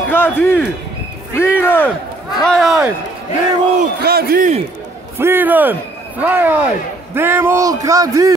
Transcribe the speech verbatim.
Demokratie! Frieden! Freiheit! Demokratie! Frieden! Freiheit! Demokratie!